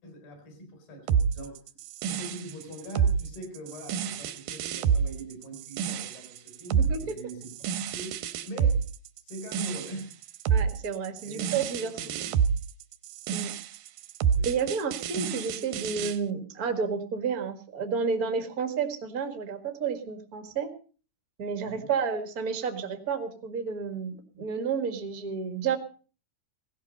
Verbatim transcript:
apprécie pour ça, tu vois. Donc, si tu niveau ton gars, tu sais que voilà, tu vas travailler des points de cuisine dans ce film, mais c'est quand même vrai. Ouais, c'est vrai, c'est du pur diversité. Et il y avait un film que j'essaie de, ah, de retrouver hein, dans, les, dans les français, parce qu'en général, je ne regarde pas trop les films français, mais j'arrive pas, ça m'échappe, j'arrive pas à retrouver le, le nom, mais j'ai bien